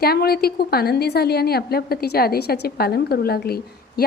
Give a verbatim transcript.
त्यामुळे ती खूप आनंदी झाली आणि आपल्या पतीच्या आदेशाचे पालन करू लागली.